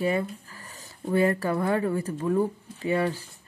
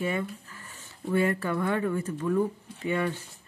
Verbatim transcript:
cave were covered with blue pears.